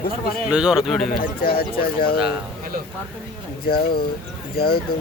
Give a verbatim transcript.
जोरात व्हिडिओ. अच्छा अच्छा जाओ जाओ जाओ तुम